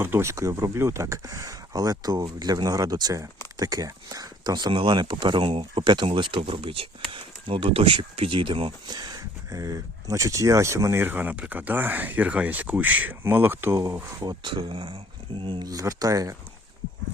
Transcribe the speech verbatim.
Мордовською оброблю так, але то для винограду це таке. Там саме головне по першому, по п'ятому листу обробити. Ну, до того ще підійдемо. Е, значить, є ось у мене ірга, наприклад, да? Ірга є кущ. Мало хто от, е, звертає